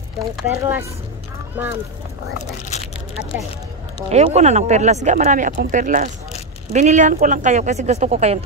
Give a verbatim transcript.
Yung perlas, ma'am. Ate. Ayaw ko na ng perlas ga. Marami akong perlas. Binilihan ko lang kayo kasi gusto ko kayong